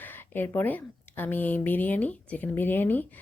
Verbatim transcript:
এরপরে আমি এই বিরিয়ানি চিকেন বিরিয়ানি